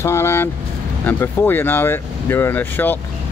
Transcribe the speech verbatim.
Thailand, and before you know it, you're in a shop